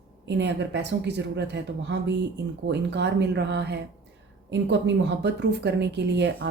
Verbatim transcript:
इन्हें अगर पैसों की ज़रूरत है तो वहाँ भी इनको इनकार मिल रहा है। इनको अपनी मोहब्बत प्रूफ करने के लिए